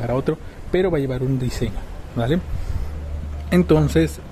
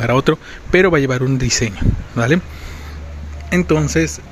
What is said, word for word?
para otro, pero va a llevar un diseño, ¿vale? Entonces